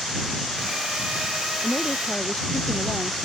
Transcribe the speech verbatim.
A motor car was creaking along.